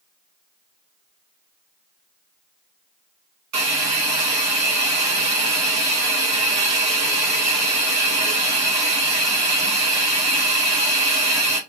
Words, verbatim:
(no speech)